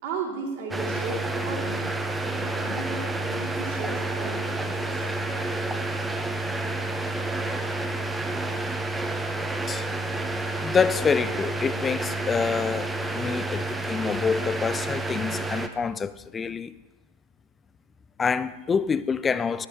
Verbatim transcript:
How this idea That's very true. It makes uh, me thinking about the personal things and concepts really, and two people can also